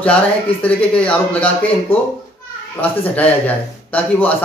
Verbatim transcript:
चाह रहे हैं कि इस तरीके के आरोप लगा के इनको रास्ते से हटाया जाए ताकि वो